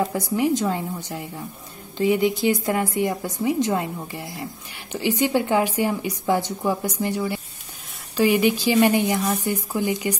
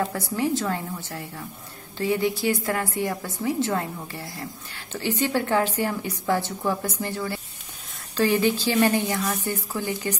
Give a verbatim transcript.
आपस में ज्वाइन हो जाएगा। तो ये देखिए इस तरह से ये आपस में ज्वाइन हो गया है। तो इसी प्रकार से हम इस बाजू को आपस में जोड़ें। तो ये देखिए मैंने यहाँ से इसको लेके